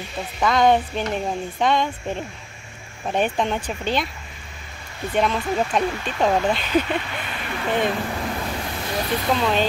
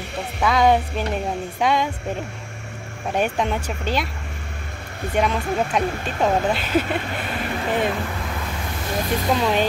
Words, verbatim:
Tostadas, bien organizadas, pero para esta noche fría quisiéramos algo calientito, ¿verdad? eh, así es como ella.